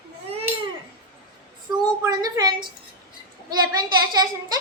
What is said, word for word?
Super ఉంది friends. మీరు ఎప్పుడైనా టేస్ట్ చేసి ఉంటే